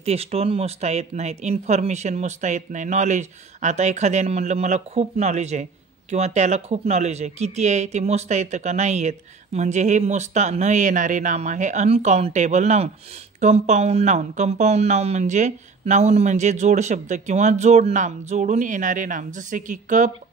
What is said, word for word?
ते स्टोन मोजता येत नाहीत, इन्फॉर्मेशन मोजता येत नाही, नॉलेज. आता एखाद्याने म्हणलं मला खूप नॉलेज आहे किंवा त्याला खूप नॉलेज आहे, किती आहे ते मोजता येतं का? नाही येत. म्हणजे हे मोजता न येणारे नाम आहे uncountable noun. Compound noun. Compound noun म्हणजे नाऊन म्हणजे जोड शब्द किंवा जोड नाम, जोडून येणारे नाम. जसे की कप,